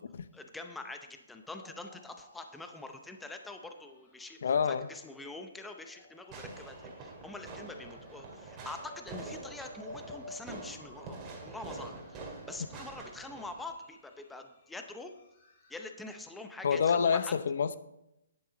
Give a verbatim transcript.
اتجمع عادي جدا. دانتي دانتي اتقطع دماغه مرتين ثلاثه وبرضه بيشيل فجاه جسمه بيقوم كده وبيشيل دماغه وبيركبها تاني. هما الاثنين ما بيموتوا. اعتقد ان في طريقه تموتهم بس انا مش عمرها ما ظهرت. بس كل مره بيتخانقوا مع بعض بيبقى بيبقى يدروا يا الاثنين يحصل لهم حاجه. هو ده اللي هيحصل في الموسم